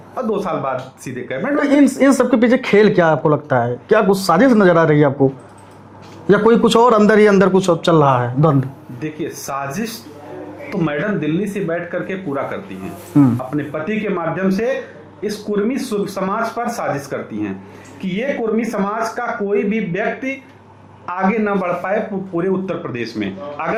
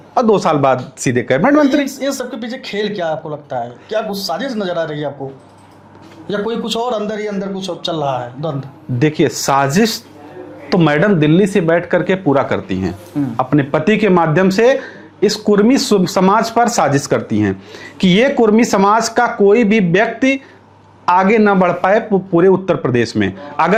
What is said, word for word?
और दो साल बाद सीधे कर। इन सबके पीछे खेल क्या आपको लगता है? क्या कुछ साजिश नजर आ रही है आपको, या कोई कुछ और अंदर ही अंदर कुछ चल रहा है द्वंद? देखिए, साजिश तो मैडम दिल्ली से बैठ करके पूरा करती हैं, अपने पति के माध्यम से इस कुर्मी समाज पर साजिश करती हैं कि ये कुर्मी समाज का कोई भी व्यक्ति आगे न बढ़ पाए पूरे उत्तर प्रदेश में। अगर